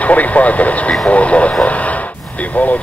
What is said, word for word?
twenty-five minutes before one o'clock. The Apollo